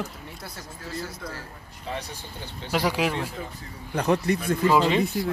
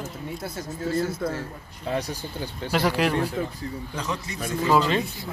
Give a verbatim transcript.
treinta segundos. Este... Ah, esa es otra especie. ¿Esa qué es, güey? La Hot Lips de Phil Morrissey, güey.